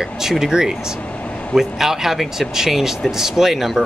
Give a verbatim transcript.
two degrees without having to change the display number